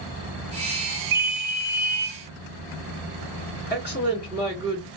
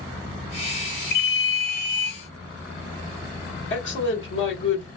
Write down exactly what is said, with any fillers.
Excellent, my good